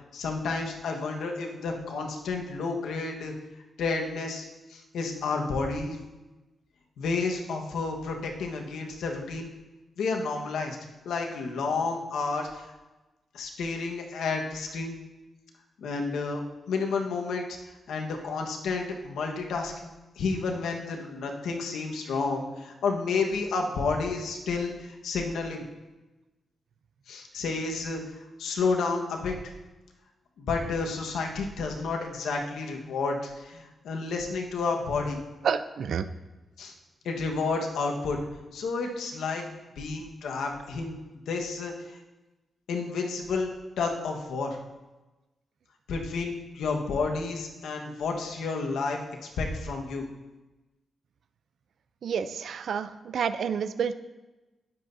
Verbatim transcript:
Sometimes I wonder if the constant low grade tiredness is our body ways of uh, protecting against the routine we are normalized, like long hours staring at the screen and uh, minimal moments and the constant multitasking even when the, nothing seems wrong, or maybe our body is still signaling, says uh, slow down a bit, but uh, society does not exactly reward uh, listening to our body. It rewards output, so it's like being trapped in this uh, invincible tug of war between your bodies and what's your life expect from you. Yes, uh, that invisible